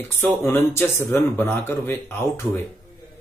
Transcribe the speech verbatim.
एक सौ उनचास रन बनाकर वे आउट हुए।